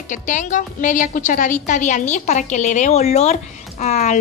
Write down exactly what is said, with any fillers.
que tengo, media cucharadita de anís para que le dé olor al